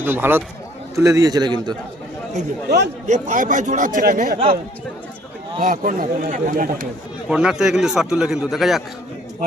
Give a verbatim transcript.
তো ভালো তুলে দিয়েছিল কিন্তু কর্নার থেকে কিন্তু শট তুলে কিন্তু দেখা যাক।